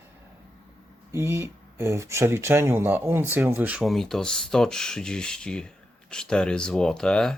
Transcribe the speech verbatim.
I w przeliczeniu na uncję wyszło mi to sto trzydzieści cztery złote.